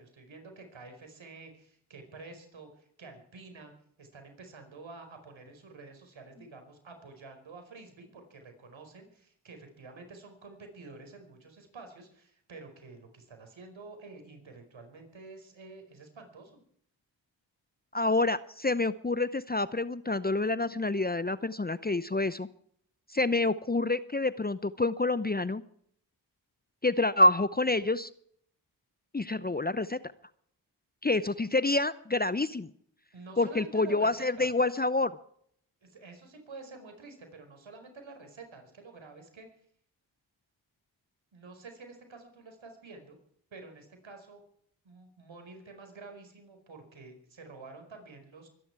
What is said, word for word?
Estoy viendo que K F C, que Presto, que Alpina están empezando a, a poner en sus redes sociales, digamos, apoyando a Frisbee porque reconocen que efectivamente son competidores en muchos espacios, pero que lo que están haciendo eh, intelectualmente es, eh, es espantoso. Ahora, se me ocurre, te estaba preguntando lo de la nacionalidad de la persona que hizo eso, se me ocurre que de pronto fue un colombiano que trabajó con ellos y se robó la receta, que eso sí sería gravísimo, no porque el pollo va a ser de igual sabor. Eso sí puede ser muy triste, pero no solamente la receta, es que lo grave es que, no sé si en este caso tú lo estás viendo, pero en este caso, Moni, el tema es gravísimo porque se robaron también los